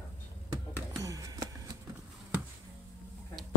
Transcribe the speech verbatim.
Okay. Okay.